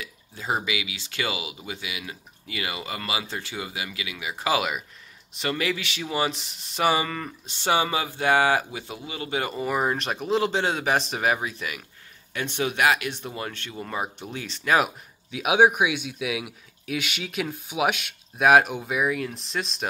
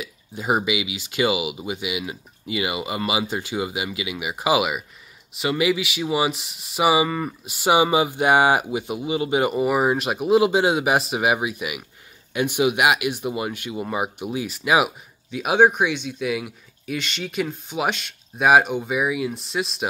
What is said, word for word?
her babies killed within, you know, a month or two of them getting their color. So maybe she wants some some of that with a little bit of orange, like a little bit of the best of everything. And so that is the one she will mark the least. Now, the other crazy thing is she can flush that ovarian system